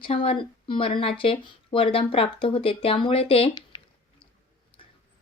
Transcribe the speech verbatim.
मरणाचे वरदान प्राप्त होते, त्यामुळे ते